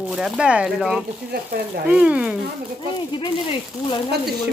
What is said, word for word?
Pure, bello. Mm. Eh, dipende dal culo.